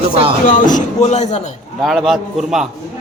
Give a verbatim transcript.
बोलायचा नाही. डाळ भात कुर्मा.